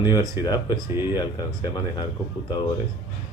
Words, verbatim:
universidad, pues sí, alcancé a manejar computadores